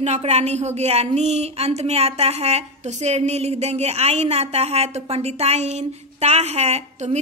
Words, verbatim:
नौकरानी हो गया नी, अंत में आता है तो शेरनी लिख देंगे। आइन आता है तो पंडिताइन, ता है तो